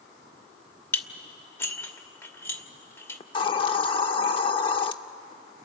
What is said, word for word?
(no speech)